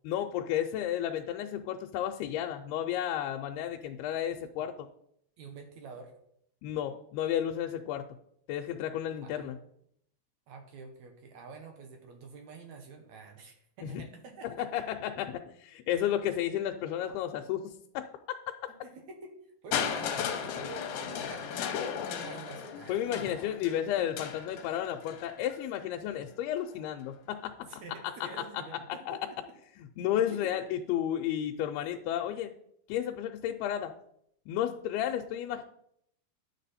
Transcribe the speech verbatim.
No, porque ese, la ventana de ese cuarto estaba sellada. No había manera de que entrara a ese cuarto. Y un ventilador. No, no había luz en ese cuarto. Tenías que entrar con la Ah, linterna. ah, ok, ok, ok. Ah, bueno, pues de pronto fue imaginación. Ah. Eso es lo que se dicen las personas cuando se asustan. Fue mi imaginación, fue mi imaginación. Fue mi imaginación. Fue mi imaginación y ves al fantasma y parado en la puerta. Es mi imaginación, estoy alucinando. Sí, estoy alucinando. No es real. Y tu, y tu hermanito, ah, oye, ¿quién es esa persona que está ahí parada? No es real, estoy imaginando.